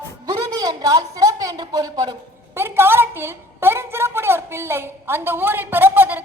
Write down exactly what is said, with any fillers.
விருது என்றால் சிறப்பு என்று பொருள்படும். பிற்காலத்தில் பெருஞ்சிறப்புடைய ஒரு பிள்ளை அந்த ஊரில் பிறப்பதற்கு